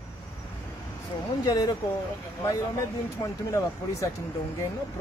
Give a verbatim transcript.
So munja lero ko mayiro made in twenty minutes of police at Ndonge no